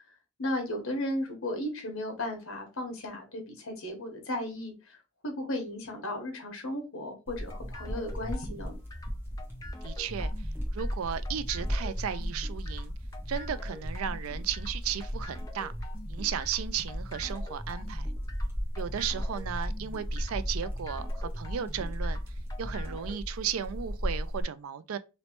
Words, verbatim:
那有的人如果一直没有办法放下对比赛结果的在意，会不会影响到日常生活或者和朋友的关系呢？的确，如果一直太在意输赢，真的可能让人情绪起伏很大，影响心情和生活安排。有的时候呢，因为比赛结果和朋友争论，又很容易出现误会或者矛盾。